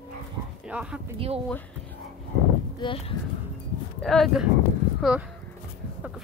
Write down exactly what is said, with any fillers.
and I'll have to deal with the egg.